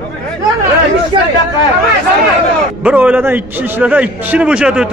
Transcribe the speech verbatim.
Bir oiladan ikki kishi ishlarda ikki kishini bo'shatib